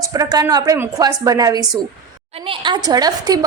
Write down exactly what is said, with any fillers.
પ્રકારનો આપણે મુખવાસ બનાવીશું અને આ ઝડપથી